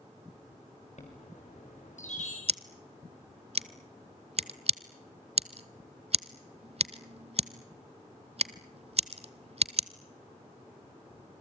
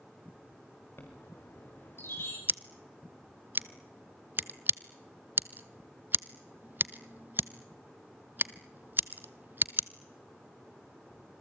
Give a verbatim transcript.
(no speech)